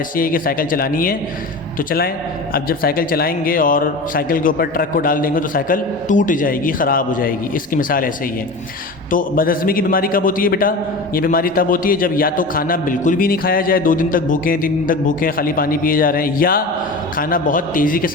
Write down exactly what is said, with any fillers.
ऐसी है कि साइकिल चलानी है तो चलाएं। अब जब साइकिल चलाएंगे और साइकिल के ऊपर ट्रक को डाल देंगे तो साइकिल टूट जाएगी, ख़राब हो जाएगी। इसकी मिसाल ऐसे ही है। तो बदहज़मी की बीमारी कब होती है बेटा? ये बीमारी तब होती है जब या तो खाना बिल्कुल भी नहीं खाया जाए, दो दिन तक भूखे हैं, तीन दिन तक भूखे हैं, खाली पानी पिए जा रहे हैं, या खाना बहुत तेज़ी के